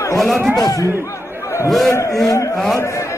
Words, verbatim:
Oladiposu weighed in at